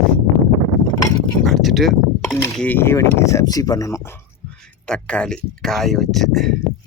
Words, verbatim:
அரைச்சிட்டு இன்றைக்கி ஈவினிங் சப்ஜி பண்ணணும். தக்காளி காய வச்சு